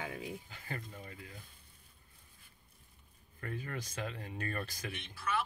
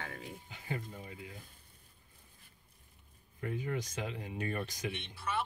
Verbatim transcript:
out of me. I have no idea. Frasier is set in New York City.